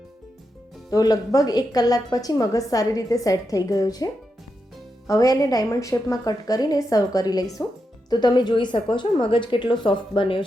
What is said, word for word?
તો લગભગ એક કલાક પછી મગજ સારી રીતે સેટ થઈ ગયું છે. હવે એને ડાયમંડ શેપમાં કટ કરીને સર્વ કરી લઈશું. તો તમે જોઈ શકો છો મગજ કેટલો સોફ્ટ બન્યો